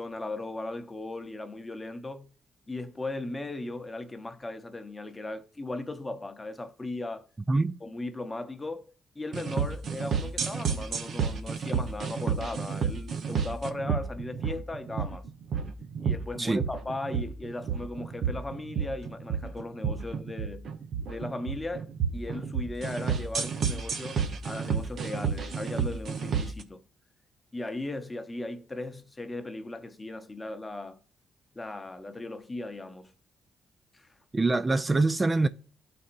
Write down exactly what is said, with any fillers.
a la droga, al alcohol y era muy violento. Y después del medio era el que más cabeza tenía, el que era igualito a su papá, cabeza fría uh-huh. o muy diplomático. Y el menor era uno que estaba nomás, no, no, no decía más nada, no aportaba nada. Él le gustaba farrear, salir de fiesta y nada más. Y después sí. muere papá y, y él asume como jefe de la familia y maneja todos los negocios de, de la familia. Y él, su idea era llevar su negocio a los negocios legales, dejar ya el negocio ilícito. Y ahí, sí, así, hay tres series de películas que siguen así la, la, la, la trilogía, digamos. Y la, las tres están en